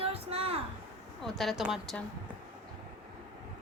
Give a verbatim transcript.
ও তাহলে তোমার চান।